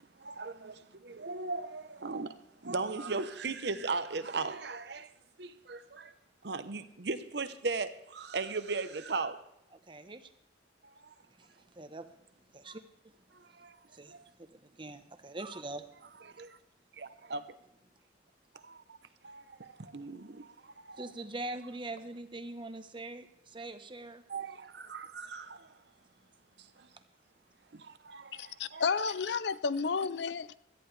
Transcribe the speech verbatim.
I don't know if she can hear it. I don't know. As long as your speaker is out, is out. I gotta ask to speak first, right? Uh, you just push that and you'll be able to talk. Okay, here she. That up. Okay, she. See, put it again. Okay, there she goes. Yeah. Okay. Mm-hmm. Sister Janice, would you have anything you want to say, say or share? Um, not at the moment.